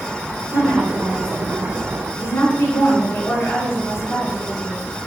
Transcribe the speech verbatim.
Some have the mindset is not to be born when they order others of us about us.